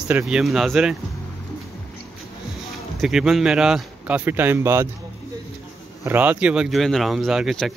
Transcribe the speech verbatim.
इस तरफ ये मनाज़र है। तकरीबन मेरा काफ़ी टाइम बाद रात के वक्त जो है ना राम बाज़ार के चक्कर